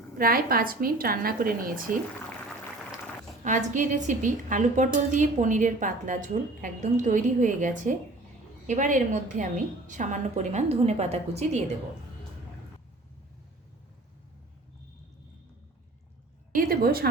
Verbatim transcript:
প্রায় পাঁচ মিনিট রান্না করে নিয়েছি। আজকের রেসিপি আলু পটল দিয়ে পনিরের পাতলা ঝোল একদম তৈরি হয়ে গেছে। এবার এর মধ্যে আমি সামান্য পরিমাণ ধনেপাতা কুচি দিয়ে দেব। দিয়ে দেবো